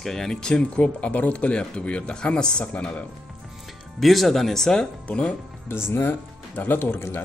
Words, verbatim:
ya'ni kim ko'p оборот qilyapti bu yerda hammasi saqlanadi. Birjadan esa buni bizni davlat organlari